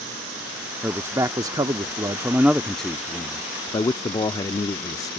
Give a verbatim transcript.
Herbert's back was covered with blood from another contused wound, by which the ball had immediately escaped.